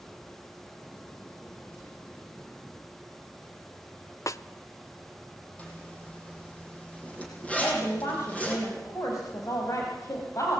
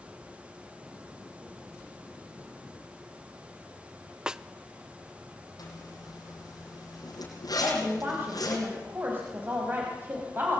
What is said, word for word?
Yeah, the response was, and of course was all right to kill the dog.